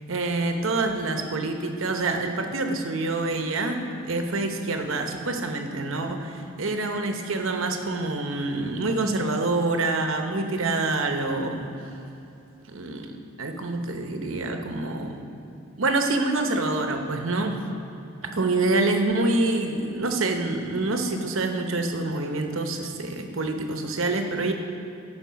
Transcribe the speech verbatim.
Eh, todas las políticas, o sea, el partido que subió ella eh, fue izquierda, supuestamente, ¿no? Era una izquierda más como mm, muy conservadora, muy tirada a lo, mm, a ver, ¿cómo te diría? Como, bueno, sí, muy conservadora, pues, ¿no? Con ideales muy, no sé, no sé si tú sabes mucho de estos movimientos este, políticos sociales, pero ella